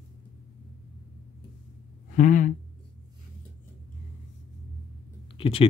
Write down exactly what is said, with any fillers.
Hmm. କିଛି